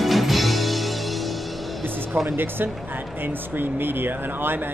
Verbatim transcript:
This is Colin Dixon at Endscreen Media, and I'm at